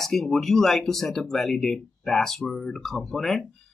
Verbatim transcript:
asking, would you like to set up validate password component?